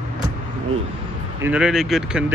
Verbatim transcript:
in really good condition.